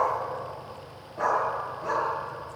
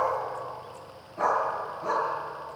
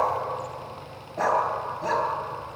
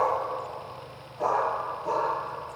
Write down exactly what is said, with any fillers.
(no speech)